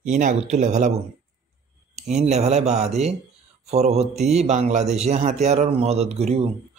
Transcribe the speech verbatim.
in আগুত্তু লেভেলাবো in লেভেলাই বাদে পরবর্তী বাংলাদেশে হাতিয়ারর মদত করিব